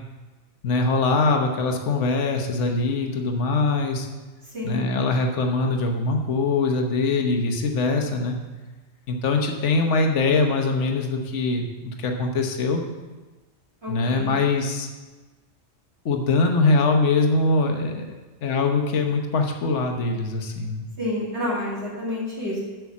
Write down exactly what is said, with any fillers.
né, rolava aquelas conversas ali e tudo mais, né, Sim. ela reclamando de alguma coisa dele e vice-versa, né. Então a gente tem uma ideia mais ou menos do que do que aconteceu, Ok. né, mas o dano real mesmo é é algo que é muito particular deles, assim. Sim, não, é exatamente isso.